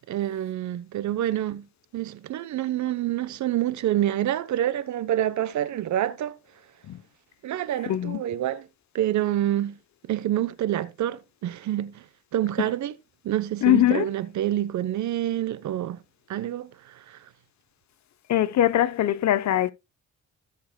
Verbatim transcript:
Em, pero bueno, es- no, no, no, no son mucho de mi agrado, pero era como para pasar el rato. Mala no Mm, estuvo igual, pero mm, es que me gusta el actor, Tom Hardy. No sé si viste ujú. alguna peli con él o algo. Eh, ¿qué otras películas hay?